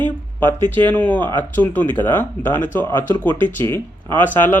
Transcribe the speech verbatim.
పత్తి చేను అచ్చు ఉంటుంది కదా, దానితో అచ్చులు కొట్టించి ఆ సాల